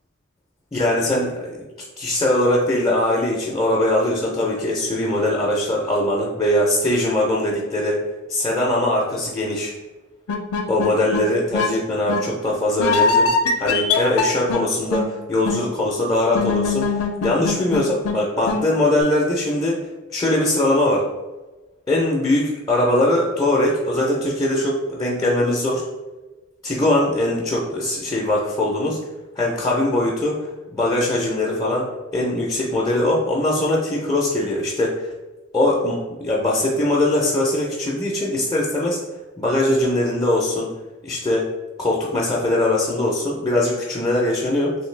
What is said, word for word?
Yani sen kişisel olarak değil de aile için o arabayı alıyorsan tabii ki S U V model araçlar almanı veya station wagon dedikleri sedan ama arkası geniş. O modelleri tercih etmen abi çok daha fazla öneririm. Hani hem eşya konusunda, yolculuk konusunda daha rahat olursun. Yanlış bilmiyorsam bak baktığın modellerde şimdi şöyle bir sıralama var. En büyük arabaları Touareg. O zaten Türkiye'de çok denk gelmemiz zor. Tiguan en çok şey vakıf olduğumuz. Hem kabin boyutu, bagaj hacimleri falan en yüksek modeli o. Ondan sonra T-Cross geliyor. İşte o ya bahsettiğim modeller sırasıyla küçüldüğü için ister istemez bagaj hacimlerinde olsun, işte koltuk mesafeleri arasında olsun birazcık küçülmeler yaşanıyor.